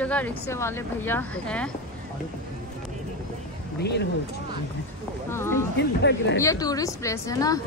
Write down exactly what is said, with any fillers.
जगह रिक्शे वाले भैया हैं। हाँ, ये टूरिस्ट प्लेस है ना।